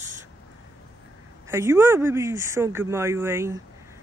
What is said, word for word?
Have you ever been shrunk in my rain?